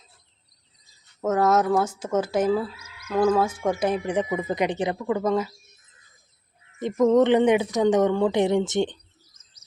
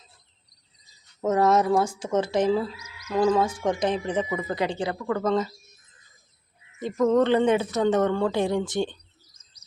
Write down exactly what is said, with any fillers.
ஒரு ஆறு மாதத்துக்கு ஒரு டைமு மூணு மாதத்துக்கு ஒரு டைம் இப்படி தான் கொடுப்பேன், கிடைக்கிறப்ப கொடுப்பேங்க. இப்போ ஊர்லேருந்து எடுத்துகிட்டு வந்த ஒரு மூட்டை இருந்துச்சு,